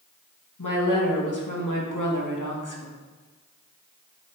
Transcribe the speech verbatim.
My letter was from my brother at Oxford.